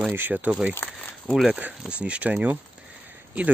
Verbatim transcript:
wojny światowej uległ zniszczeniu.